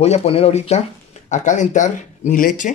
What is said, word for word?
Voy a poner ahorita a calentar mi leche.